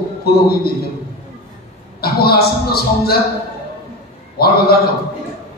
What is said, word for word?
পুরোপুরি দেখে এবং আসন্ন সংযা ওয়ার কথা